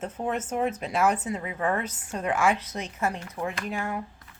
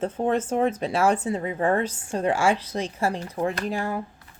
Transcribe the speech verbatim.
the Four of Swords, but now it's in the reverse. So they're actually coming toward you now.